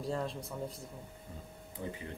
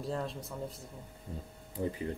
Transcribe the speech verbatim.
Bien, je me sens bien physiquement. Mmh. Et puis